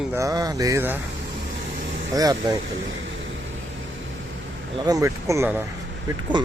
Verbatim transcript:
లేదా అదే అర్థమవుతుంది. అలారం పెట్టుకున్నానా? పెట్టుకున్నా.